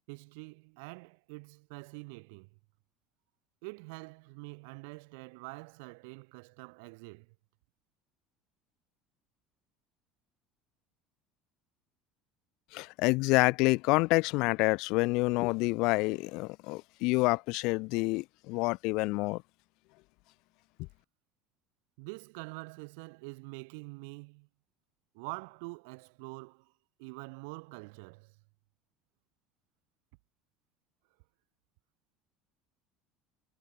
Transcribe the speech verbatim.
history, and it's fascinating. It helps me understand why certain customs exist. Exactly, context matters. When you know the why, uh, you appreciate the what even more. This conversation is making me want to explore even more cultures.